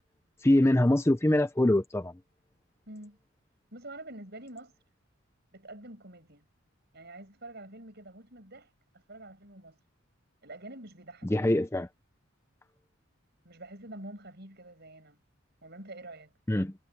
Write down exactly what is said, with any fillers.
في منها مصر وفي منها في هوليوود طبعا. امم بص، هو انا بالنسبه لي مصر بتقدم كوميديا. يعني عايز اتفرج على فيلم كده موت من الضحك، اتفرج على فيلم مصري. الاجانب مش دي بيضحكوني، حقيقة فعلا. مش بحس دمهم خفيف كده زينا. ولا انت ايه رايك؟ مم.